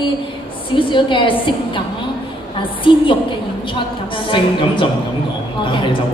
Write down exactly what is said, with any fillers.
少少嘅性感啊鮮肉嘅演出咁樣。性感就唔敢講，但係就